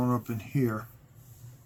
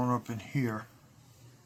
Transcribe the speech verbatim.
up in here.